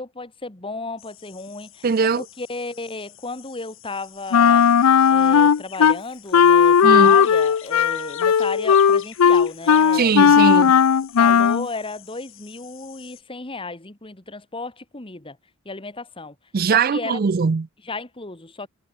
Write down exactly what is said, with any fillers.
pode ser bom, pode ser ruim. Entendeu? Porque quando eu estava é, trabalhando nessa hum. área, é, nessa área presencial, né? Sim, sim. O valor era dois mil e cem reais, incluindo transporte, comida e alimentação. Já incluso. Era, já incluso, só